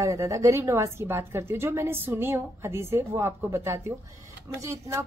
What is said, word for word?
रहता था। गरीब नवाज की बात करती हूँ, जो मैंने सुनी हो हदीसें वो आपको बताती हूँ। मुझे इतना